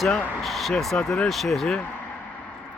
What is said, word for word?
Şehzadeler şehri